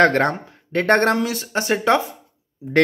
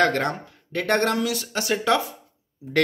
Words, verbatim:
Datagram. Datagram means a set of